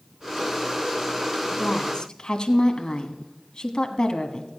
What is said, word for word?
At last, catching my eye, she thought better of it